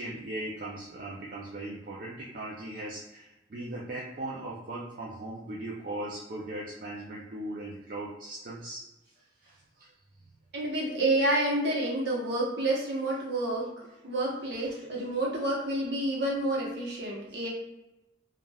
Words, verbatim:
A I comes uh, becomes very important. Technology has been the backbone of work from home, video calls, projects, management tool, and cloud systems. And with A I entering the workplace, remote work workplace, remote work will be even more efficient.